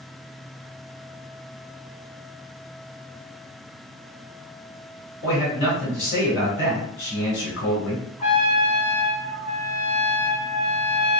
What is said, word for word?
"I have nothing to say about that," she answered coldly.